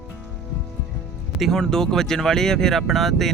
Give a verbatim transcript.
ਤੇ ਹੁਣ ਦੋ ਕੁ ਵੱਜਣ ਵਾਲੇ ਆ, ਫਿਰ ਆਪਣਾ ਤਿੰਨ